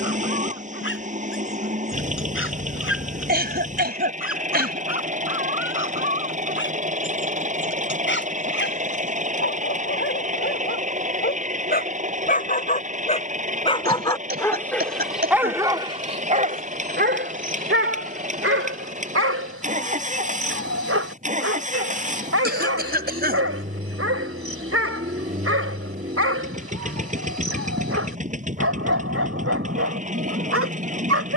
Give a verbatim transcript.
(no speech)